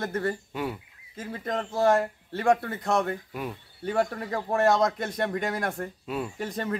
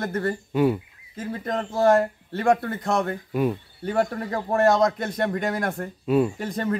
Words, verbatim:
দেবে কৃমি টানার পর লিভার টনিক খাওয়াবে লিভার টনিকের পরে আবার ক্যালসিয়াম ভিটামিন আছে ক্যালসিয়াম